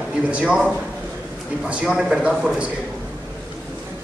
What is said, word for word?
diversión y pasión en verdad por el skate.